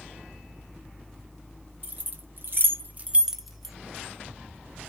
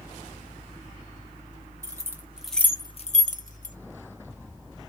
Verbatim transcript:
(no speech)